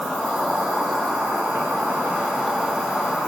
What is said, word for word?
(no speech)